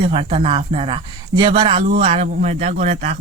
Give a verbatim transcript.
পারতা না আপনারা যে এবার আলু আর ময়দা করে তা